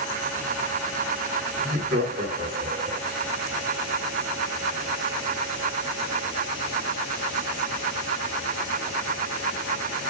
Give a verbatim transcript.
(no speech)